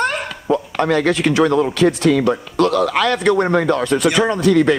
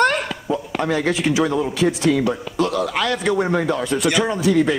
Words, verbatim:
Well, I mean, I guess you can join the little kids team, but look, I have to go win a million dollars. So, so yep. Turn on the T V, baby.